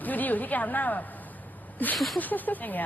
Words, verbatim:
อยู่ดีอยู่ที่แกทำหน้าแบบอย่างเงี้ย